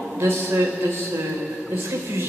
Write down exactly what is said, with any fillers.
de se, de se, de se réfugier.